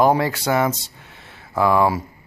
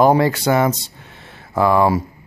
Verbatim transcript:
All makes sense. Um,